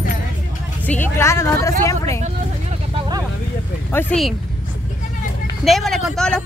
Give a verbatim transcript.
Sí, claro, nosotros siempre. Hoy sí. Démosle con todos los